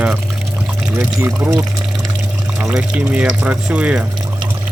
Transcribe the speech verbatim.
який бруд, але хімія працює.